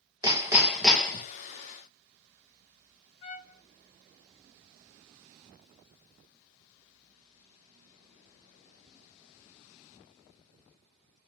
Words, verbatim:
(no speech)